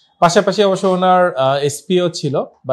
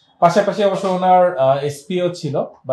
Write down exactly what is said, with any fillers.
পাশাপাশি অবশ্য ওনার এসপিও ছিল।